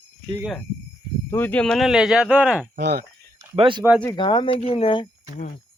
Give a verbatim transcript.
ठीक है तू जे मने ले जा दो रे। हाँ बस बाजी गाँव में की ने